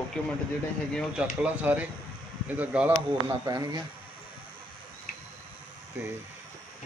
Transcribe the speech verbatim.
Document ਜਿਹੜੇ ਹੈਗੇ ਉਹ ਚੱਕ ਲਾ ਸਾਰੇ, ਇਹ ਤਾਂ ਗਾਲਾਂ ਹੋਰ ਨਾ ਪੈਣਗੀਆਂ। ਤੇ